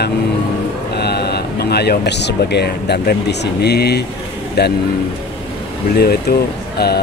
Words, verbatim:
Yang uh, mengayomi sebagai danrem di sini, dan beliau itu uh,